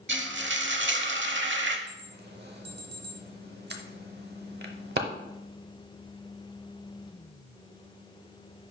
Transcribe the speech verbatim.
(no speech)